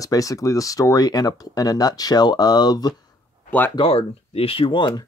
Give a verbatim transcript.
That's basically the story in a, in a nutshell of Blackguard, issue one.